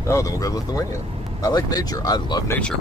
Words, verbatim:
Oh, then we'll go to Lithuania. I like nature. I love nature.